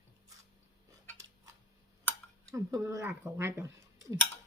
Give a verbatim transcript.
เพื่อหลักของให้จ้ะ